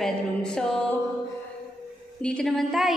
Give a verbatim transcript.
bedroom. So, dito naman tayo.